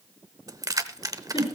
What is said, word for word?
(no speech)